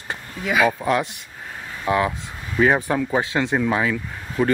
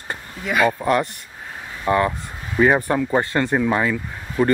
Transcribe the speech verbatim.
yeah. of us. Uh, we have some questions in mind. Would you